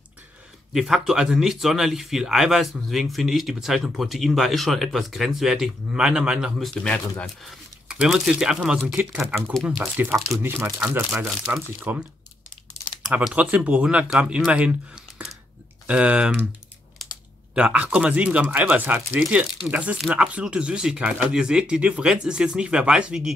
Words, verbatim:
De facto also nicht sonderlich viel Eiweiß, deswegen finde ich, die Bezeichnung proteinbar ist schon etwas grenzwertig. Meiner Meinung nach müsste mehr drin sein. Wenn wir uns jetzt hier einfach mal so ein KitKat angucken, was de facto nicht mal ansatzweise an zwanzig kommt, aber trotzdem pro hundert Gramm immerhin ähm, da acht Komma sieben Gramm Eiweiß hat, seht ihr, das ist eine absolute Süßigkeit. Also ihr seht, die Differenz ist jetzt nicht, wer weiß wie